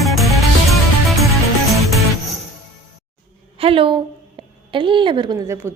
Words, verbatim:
hello, എല്ലാവർക്കും ഇന്നത്തെ